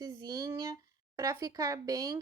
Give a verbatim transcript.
hastezinha para ficar bem